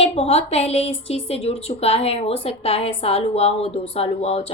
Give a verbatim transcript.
बहुत पहले इस चीज़ से जुड़ चुका है, हो सकता है साल हुआ हो, दो साल हुआ हो,